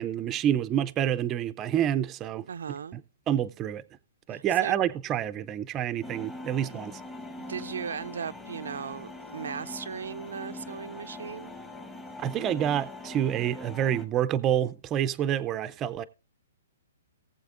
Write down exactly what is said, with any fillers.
and the machine was much better than doing it by hand, so Uh-huh. I stumbled through it. But yeah, I, I So like to try everything, try anything at least once. did you end up, you know, mastering the sewing machine? I think I got to a, a very workable place with it where I felt like